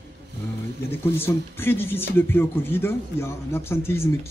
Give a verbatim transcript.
Euh, il y a des conditions très difficiles depuis le Covid. Il y a un absentéisme qui